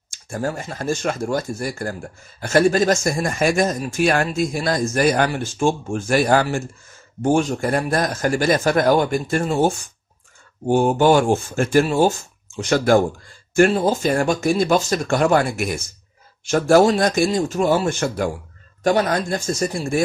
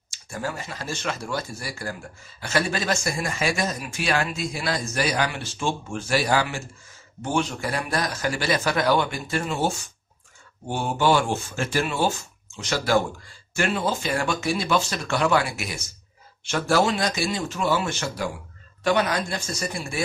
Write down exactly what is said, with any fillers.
تمام. احنا هنشرح دلوقتي ازاي الكلام ده. اخلي بالي بس هنا حاجه، ان في عندي هنا ازاي اعمل ستوب وازاي اعمل بوز والكلام ده. اخلي بالي افرق قوي بين تيرن اوف وباور اوف، تيرن اوف وشت داون. تيرن اوف يعني كاني بفصل الكهرباء عن الجهاز، شت داون انا كاني قلت له امر شت داون. طبعا عندي نفس السيتنج دي